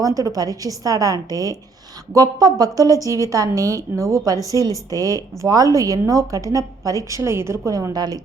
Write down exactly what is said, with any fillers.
భగవంతుడు పరీక్షిస్తాడా అంటే, గొప్ప భక్తుల జీవితాన్ని నువ్వు పరిశీలిస్తే వాళ్ళు ఎన్నో కఠిన పరీక్షలు ఎదుర్కొని ఉండాలి.